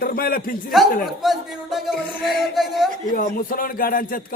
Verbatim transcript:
రూపాయల పింఛన్ ఇక ముసలోని గాడని చెత్త